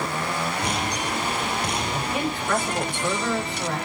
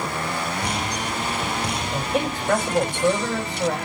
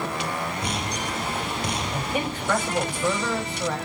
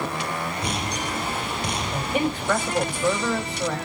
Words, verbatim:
Inexpressible fervor of soul.